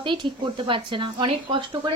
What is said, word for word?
ঠিক করতে পারছে না, অনেক কষ্ট করে